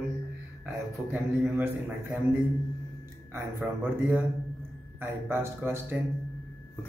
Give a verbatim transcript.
I have four family members in my family. I am from Bardia. I passed class ten.